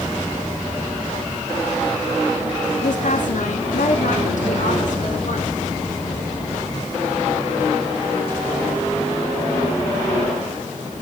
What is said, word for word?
This past night, I had a knock to the office for a month.